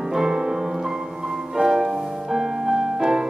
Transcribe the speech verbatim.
(no speech)